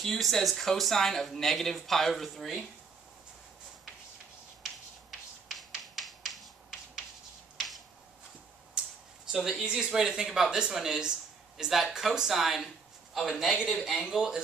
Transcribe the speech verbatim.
Q says cosine of negative pi over three. So the easiest way to think about this one is, is that cosine of a negative angle is